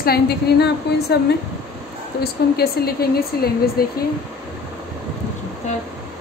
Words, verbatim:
Line दिख रही ना आपको इन सब में, तो इसको हम कैसे लिखेंगे इसी लैंग्वेज देखिए।